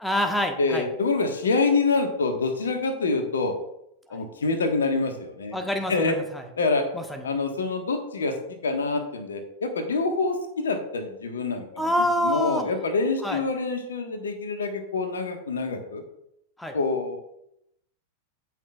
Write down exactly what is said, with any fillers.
ああ、はいはい。ええ、ところが試合になると、どちらかというと、あ、はい。もう決めたくなりますよね。分かります分かります。はい。だから、まさに。あの、そのどっちが好きかなっていうんで、やっぱ両方好きだったり、自分なんかも、やっあぱ練あ、はい。習は練習でできるだけこう長く長く、はい。こう